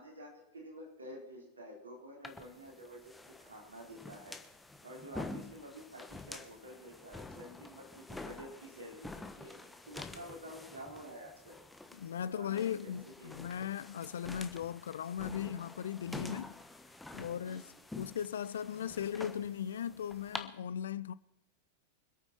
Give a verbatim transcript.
जाने के लिए वह कैब भेजता है, दोपहर में बढ़िया जबरदस्त खाना देता है और जो आदमी से वही खाते हैं होटल देता है। मैं तो भाई मैं असल में जॉब कर रहा हूँ मैं अभी यहाँ पर ही दिल्ली में, और उसके साथ साथ मेरा सैलरी उतनी नहीं है, तो मैं ऑनलाइन